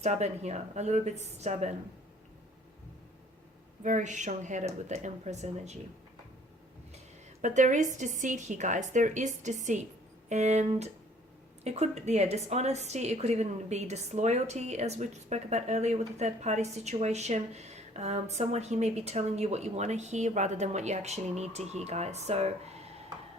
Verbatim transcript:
stubborn here, a little bit stubborn. Very strong-headed with the Empress energy. But there is deceit here, guys. There is deceit. And it could be, yeah, dishonesty. It could even be disloyalty, as we spoke about earlier with the third-party situation. Um, someone here may be telling you what you want to hear rather than what you actually need to hear, guys. So